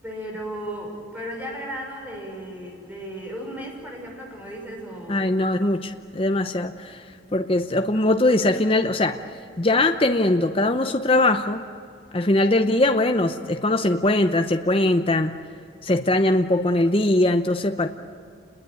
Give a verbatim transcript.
pero, pero ya al grado de, de un mes, por ejemplo, como dices, o... Ay, no, es mucho, es demasiado, porque como tú dices, al final, o sea, ya teniendo cada uno su trabajo, al final del día, bueno, es cuando se encuentran, se cuentan, se extrañan un poco en el día, entonces, para